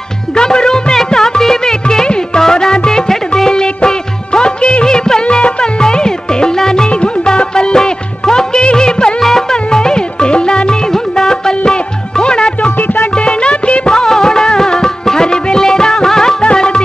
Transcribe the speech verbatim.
गबरू में काफी वेके तोरा दे छड़ दे लेके खोकी ही बल्ले बल्ले तेला नहीं हुंदा पल्ले खोकी ही बल्ले बल्ले तेला नहीं हुंदा पल्ले होना चौकी काटे ना की पौड़ा हर वेले रहा